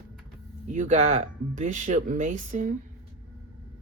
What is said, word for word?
You got Bishop Mason.